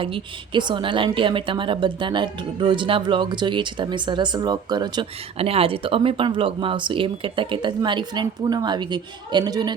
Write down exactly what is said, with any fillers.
લાગી કે સોનલ આંટી અમે તમારા બધાના રોજના વ્લોગ જોઈએ છે, તમે સરસ વ્લોગ કરો છો અને આજે તો અમે પણ વ્લોગમાં આવશું. એમ કહેતાં કહેતાં જ મારી ફ્રેન્ડ પૂનમ આવી ગઈ. એને જોઈને